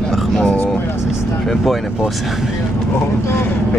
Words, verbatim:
אנחנו... שהם פה, הנה פה עושה...